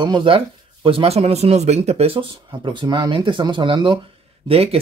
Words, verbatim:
podemos dar pues más o menos unos veinte pesos aproximadamente. Estamos hablando de que